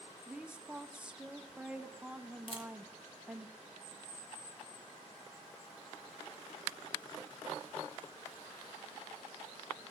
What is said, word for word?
These thoughts still preyed upon her mind, and